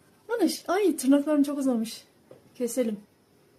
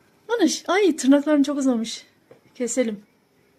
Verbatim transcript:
Anış, ay tırnaklarım çok uzamış. Keselim.